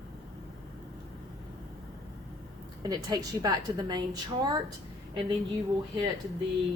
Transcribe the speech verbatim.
And it takes you back to the main chart, and then you will hit the